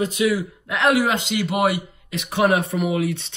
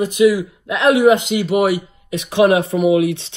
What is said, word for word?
Number two, the L U F C boy is Conor from All Elite.